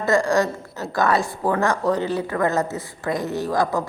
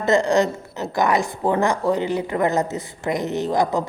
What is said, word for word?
കാൽ സ്പൂണ് ഒരു ലിറ്റർ വെള്ളത്തിൽ സ്പ്രേ ചെയ്യുക. അപ്പം